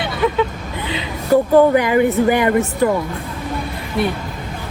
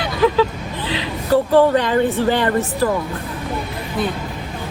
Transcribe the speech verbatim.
Coco very very strong นี่